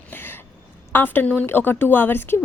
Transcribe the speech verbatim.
ఆఫ్టర్నూన్కి ఒక టూ అవర్స్కి